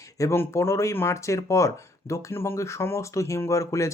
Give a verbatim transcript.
এবং পনেরোই মার্চের পর দক্ষিণবঙ্গের সমস্ত হিমঘর খুলে